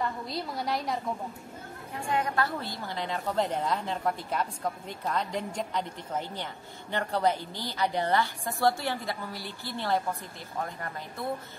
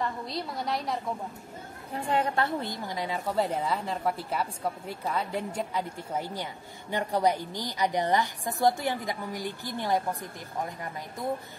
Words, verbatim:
Ketahui mengenai narkoba. Yang saya ketahui mengenai narkoba adalah narkotika, psikotropika, dan zat aditif lainnya. Narkoba ini adalah sesuatu yang tidak memiliki nilai positif. Oleh karena itu,